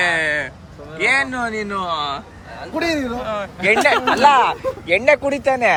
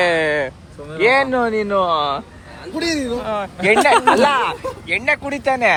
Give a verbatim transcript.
ಏನು ನೀನು ಕುಡಿ ನೀನು ಎಣ್ಣೆ ಅಲ್ಲ ಎಣ್ಣೆ ಕುಡಿತಾನೆ